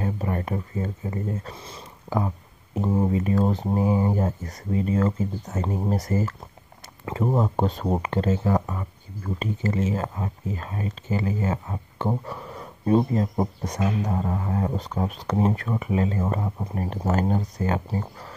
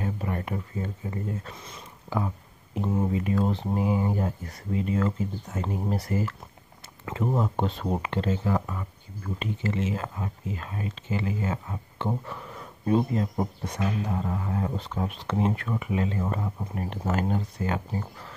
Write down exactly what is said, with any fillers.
है bridal fair के लिए। आप इन वीडियोस में या इस वीडियो की डिज़ाइनिंग में से जो आपको सूट करेगा, आपकी ब्यूटी के लिए, आपकी हाइट के लिए, आपको जो भी आपको पसंद आ रहा है उसका आप स्क्रीनशॉट ले लें और आप अपने डिज़ाइनर से अपने